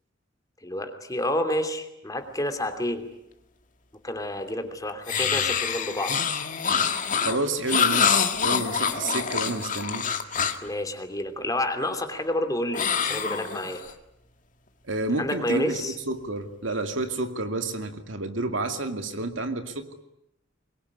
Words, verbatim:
دلوقتي اه ماشي معاك كده ساعتين. ممكن اجيلك بسرعة، احنا كده كده ساكنين جنب بعض. خلاص يلا ماشي، يلا مسافة السكة وانا مستنيك. ماشي هجيلك، لو ع- ناقصك حاجة برضو قول لي عشان اجيبها لك معايا. آه عندك ممكن تجيب لي شوية مايونيز؟ سكر، لا لا شوية سكر بس، انا كنت هبدله بعسل بس لو انت عندك سكر.